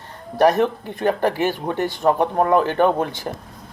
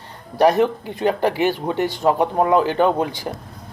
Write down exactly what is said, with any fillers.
যাই হোক, কিছু একটা কেস ঘটেছে। শওকত মোল্লাও এটাও বলছে